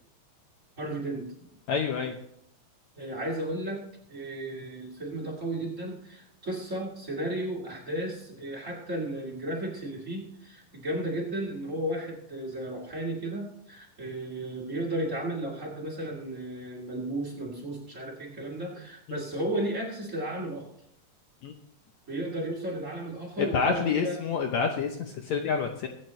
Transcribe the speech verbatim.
هارفي. ايوه ايوه. آه، عايز اقول لك آه، الفيلم ده قوي جدا. قصه، سيناريو، احداث، آه، حتى الجرافيكس اللي فيه جامده جدا. ان هو واحد آه، زي روحاني كده، آه، بيقدر يتعامل لو حد مثلا آه، ملبوس ممسوس مش عارف ايه الكلام ده. مم. بس هو ليه اكسس للعالم الاخر، مم. بيقدر يوصل للعالم الاخر ابعت وبعد لي كده. اسمه، ابعت لي اسم السلسله دي على الواتساب.